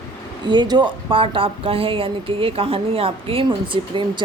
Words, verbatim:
ये जो पार्ट आपका है, यानी कि ये कहानी आपकी मुंशी प्रेमचंद